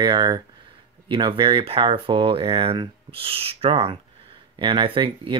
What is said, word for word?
They are, you know, very powerful and strong. And I think, you